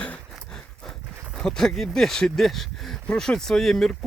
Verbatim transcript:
Отак ідеш, ідеш, про щось своє міркуєш.